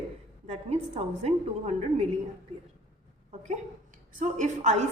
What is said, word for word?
that means one thousand two hundred milliampere. Okay, so if I